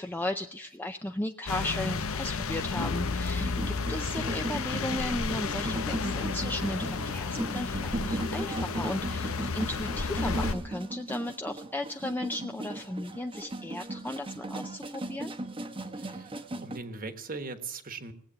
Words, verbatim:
Für Leute, die vielleicht noch nie Carsharing ausprobiert haben, gibt es denn Überlegungen, wie man solche Wechsel zwischen den Verkehrsmitteln vielleicht einfacher und intuitiver machen könnte, damit auch ältere Menschen oder Familien sich eher trauen, das mal auszuprobieren? Um den Wechsel jetzt zwischen